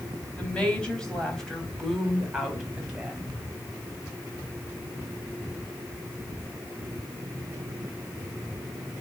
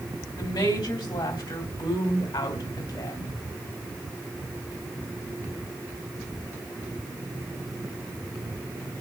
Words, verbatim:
The Major's laughter boomed out again.